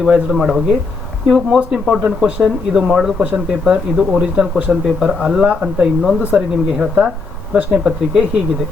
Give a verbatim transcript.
Revised ಮಾಡಿ ಹೋಗಿ. ಇವು ಮೋಸ್ಟ್ ಇಂಪಾರ್ಟೆಂಟ್ ಕ್ವಶನ್, ಇದು ಮಾಡೆಲ್ ಕ್ವಶನ್ ಪೇಪರ್, ಇದು ಒರಿಜಿನಲ್ ಕ್ವಶನ್ ಪೇಪರ್ ಅಲ್ಲ ಅಂತ ಇನ್ನೊಂದು ಸರಿ ನಿಮಗೆ ಹೇಳ್ತಾ ಪ್ರಶ್ನೆ ಪತ್ರಿಕೆ ಹೀಗಿದೆ.